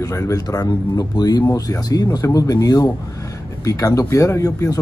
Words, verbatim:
Israel Beltrán no pudimos y así nos hemos venido picando piedra. Yo pienso